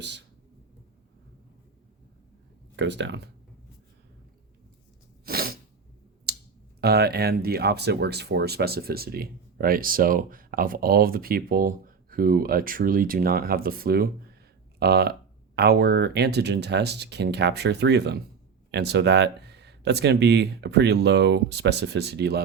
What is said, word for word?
goes down. Uh, and the opposite works for specificity, right? So out of all of the people who uh, truly do not have the flu, uh, our antigen test can capture three of them. And so that that's going to be a pretty low specificity level.